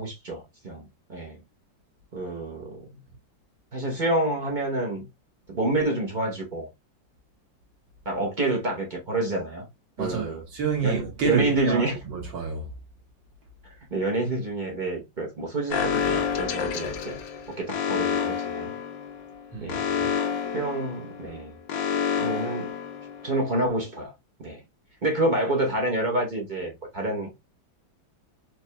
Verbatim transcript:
싶죠. 수영. 네. 그 사실 수영하면은 몸매도 좀 좋아지고 딱 어깨도 딱 이렇게 벌어지잖아요. 맞아요. 수영이 연, 어깨를 연예인들 중에 뭘 좋아요. 네, 연예인들 중에 네, 그 뭐 소진하는 이렇게 어깨 딱 벌어지고 네. 수영 네. 저는, 저는 권하고 싶어요. 네. 근데 그거 말고도 다른 여러 가지 이제 뭐 다른